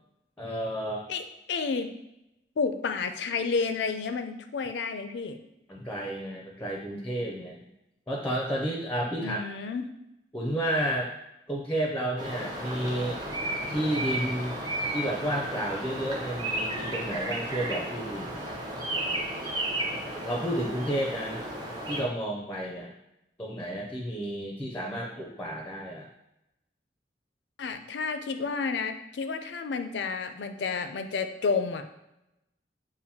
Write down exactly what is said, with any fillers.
เอ่อเอ๊ะเอ๊ะปลูกป่าชายเลนอะไรอย่างเงี้ยมันช่วยได้ไหมพี่มันไกลไงมันไกลกรุงเทพไงเพราะตอนตอนนี้อ่าพี่อืถามมอุ่นว่ากรุงเทพเราเนี่ยมีที่ดินที่แบบว่างเปล่าเยอะๆเนี่ยมีมีตรงไหนบ้างช่วยบอกพี่ดิเราพูดถึงกรุงเทพนะที่เรามองไปเนี่ยตรงไหนอะที่มีที่สามารถปลูกป่าได้อะอ่ะถ้าคิดว่านะคิดว่าถ้ามันจะมันจะมันจะจมอ่ะ